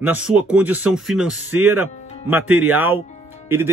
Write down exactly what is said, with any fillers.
na sua condição financeira, material, ele